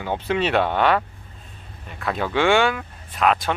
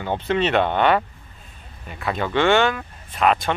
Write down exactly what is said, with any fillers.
없습니다. 네, 가격은 사천